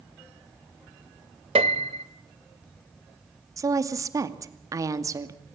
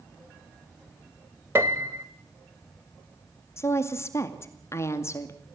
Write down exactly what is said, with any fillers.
So I suspect, I answered.